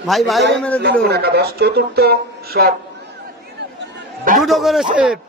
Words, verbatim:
ভাই বাইরে মেরে দিল। চতুর্থ শট দুটো করে সেভ।